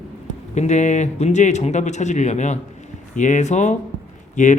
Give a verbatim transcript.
근데 문제의 정답을 찾으려면 얘에서 얘를